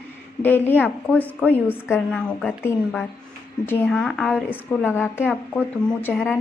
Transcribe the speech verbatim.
Daily आपको इसको use करना होगा तीन बार। जी हाँ, और इसको लगा के आपको मुँह चेहरा